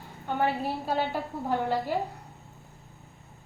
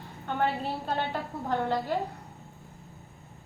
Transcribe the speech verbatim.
আমার গ্রিন কালারটা খুব ভালো লাগে।